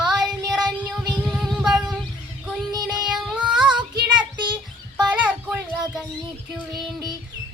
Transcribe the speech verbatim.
പാൽ നിറഞ്ഞു വിങ്ങുമ്പോഴും കുഞ്ഞിനെ അങ്ങോ കിടത്തി പലർക്കുള്ള കഞ്ഞിക്കു വേണ്ടി